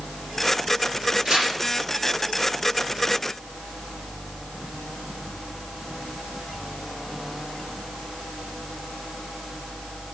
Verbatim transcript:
(no speech)